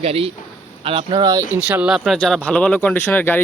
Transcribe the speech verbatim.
গাড়ি। আর আপনারা ইনশাল্লাহ আপনারা যারা ভালো ভালো কন্ডিশনের গাড়ি